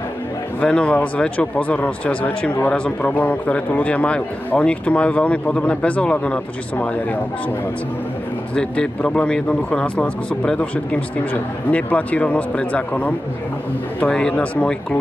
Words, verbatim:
venoval s väčšou pozornosťou a s väčším dôrazom problémov, ktoré tu ľudia majú. A oni ich tu majú veľmi podobné bez ohľadu na to, či sú Maďari alebo Slováci. Tie problémy jednoducho na Slovensku sú predovšetkým s tým, že neplatí rovnosť pred zákonom. To je jedna z mojich kľúčov.